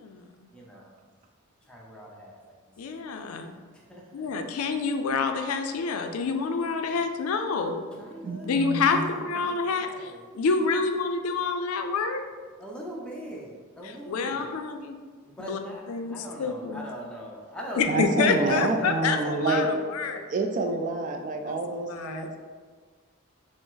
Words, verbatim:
you know, trying to wear all the hats. Yeah. Yeah. Can you wear all the hats? Yeah. Do you want to wear all the hats? No. Do you have to wear all the hats? You really want to do all that work? A little bit. A little well, bit. honey. But I don't know. I don't know. I don't know. That's a lot of work. It's a lot. Like all those hats.